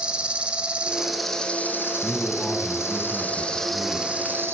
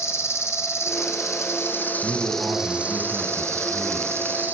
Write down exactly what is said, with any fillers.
You will often look up at the screen.